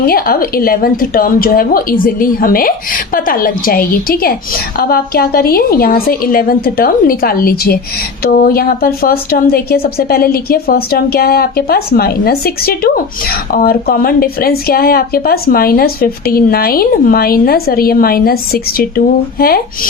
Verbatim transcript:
अब eleventh term जो है वो इजीली हमें पता लग जाएगी। ठीक है, अब आप क्या करिए, यहाँ से इलेवेंथ टर्म निकाल लीजिए। तो यहाँ पर फर्स्ट टर्म देखिए, सबसे पहले लिखिए फर्स्ट टर्म क्या है आपके पास माइनस सिक्सटी टू, और कॉमन डिफरेंस क्या है आपके पास माइनस फिफ्टी नाइन माइनस, और ये माइनस सिक्सटी टू है,